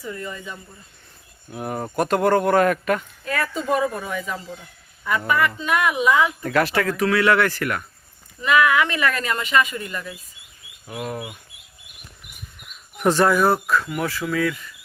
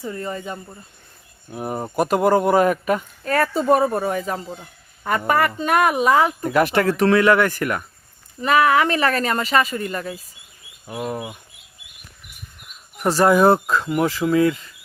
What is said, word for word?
ছড়ি হয় জাম্বুরা। কত বড় বড় একটা? এত বড় বড় হয় জাম্বুরা। আর পাক না লাল। গাছটা কি তুমি লাগাইছিলা? না আমি লাগাইনি, আমার শাশুড়ি লাগাইছে। ও তো যাই হোক, মৌসুমীর